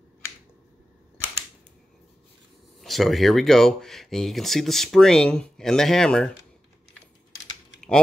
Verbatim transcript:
So here we go, and you can see the spring and the hammer